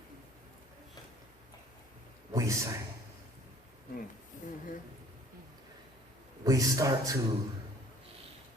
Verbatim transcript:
we sang. Mm-hmm. We start to